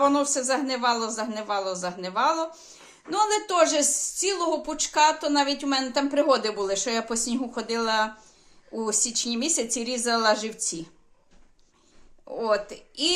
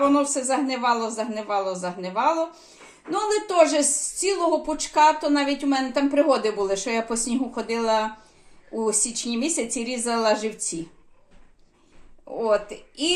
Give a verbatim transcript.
Воно все загнивало, загнивало, загнивало. Ну, але теж з цілого пучка, то навіть у мене там пригоди були, що я по снігу ходила у січні місяці, різала живці. От. І